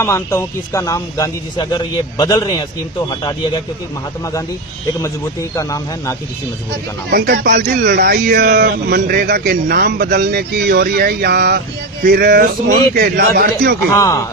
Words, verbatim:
मानता हूं कि इसका नाम गांधी जी से अगर ये बदल रहे हैं स्कीम तो हटा दिया गया, क्योंकि महात्मा गांधी एक मजबूती का नाम है, ना कि किसी मजबूरी का नाम। पंकज पाल जी, लड़ाई मनरेगा के नाम बदलने की हो रही है या फिर उसमें के लाभार्थियों की? हाँ,